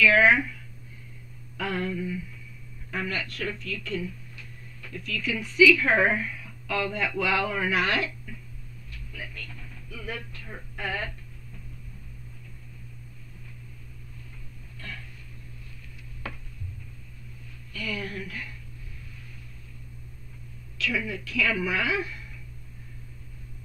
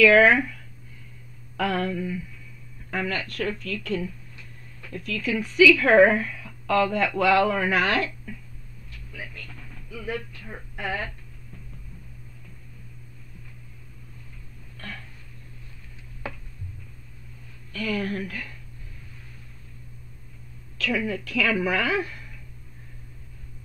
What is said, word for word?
here. Um, I'm not sure if you can if you can see her all that well or not. Let me lift her up. And turn the camera.